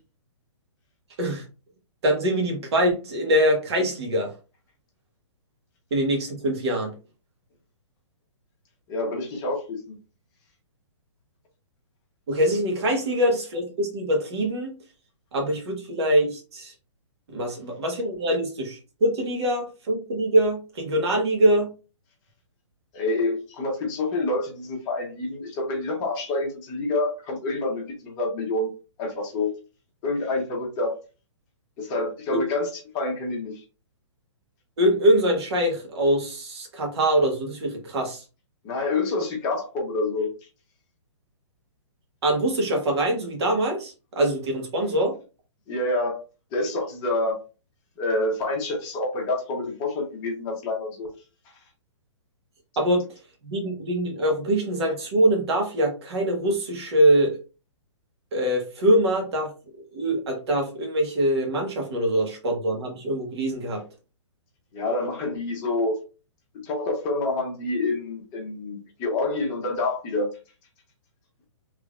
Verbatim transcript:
Dann sehen wir die bald in der Kreisliga. In den nächsten fünf Jahren. Ja, will ich nicht ausschließen. Okay, also in die Kreisliga, das ist vielleicht ein bisschen übertrieben, aber ich würde vielleicht, was, was wäre realistisch? Vierte Liga, fünfte Liga, Regionalliga? Ey, guck mal, es gibt so viele Leute, die diesen Verein lieben. Ich glaube, wenn die nochmal absteigen in die dritte Liga, kommt irgendwann eine vierhundert Millionen. Einfach so. Irgendein Verrückter. Deshalb, ich glaube, ganz tief Verein kennen die nicht. Ir irgend so ein Scheich aus Katar oder so, das wäre krass. Nein, irgend sowas wie Gazprom oder so. Ein russischer Verein, so wie damals? Also deren Sponsor? Ja, ja. Der ist doch dieser äh, Vereinschef, ist auch bei Gazprom mit dem Vorstand gewesen, ganz lange und so. Aber wegen, wegen den europäischen Sanktionen darf ja keine russische äh, Firma darf, äh, darf irgendwelche Mannschaften oder sowas sponsern, habe ich irgendwo gelesen gehabt. Ja, dann machen die so, eine Tochterfirma haben die in, in Georgien und dann darf wieder.